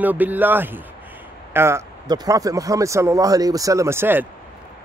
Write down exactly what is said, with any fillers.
Billahi. Uh, the Prophet Muhammad sallallahu alaihi wasallam said,